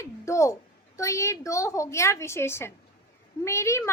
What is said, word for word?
दो, तो ये दो हो गया विशेषण। मेरी